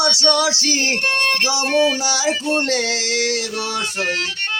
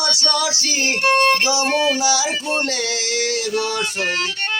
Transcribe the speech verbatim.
শশী যমুনার কুলে রসই